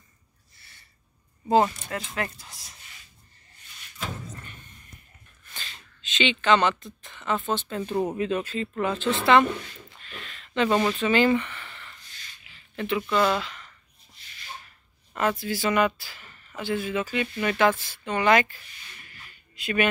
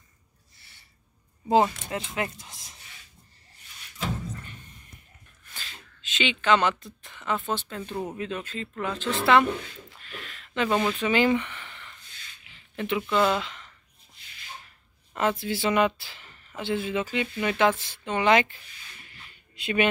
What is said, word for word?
Bun, perfectos. Și cam atât a fost pentru videoclipul acesta. Noi vă mulțumim pentru că ați vizionat acest videoclip. Nu uitați de un like și bine